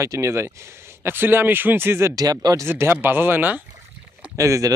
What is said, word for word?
হাইটে নিয়ে যায়। অ্যাকচুয়ালি আমি শুনছি যে ঢ্যাপ যে ঢ্যাপ বাজা যায় না, এই যে যেটা